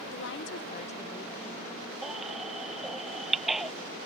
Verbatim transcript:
The lines refer to the